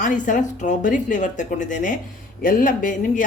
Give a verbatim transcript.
ನಾನು ಈ ಸಲ ಸ್ಟ್ರಾಬೆರಿ ಫ್ಲೇವರ್ ತಗೊಂಡಿದ್ದೇನೆ. ಎಲ್ಲ ಬೇ ನಿಮಗೆ